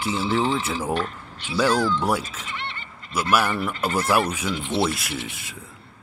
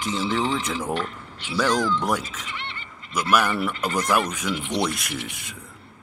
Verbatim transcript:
In the original, Mel Blanc, the man of a thousand voices.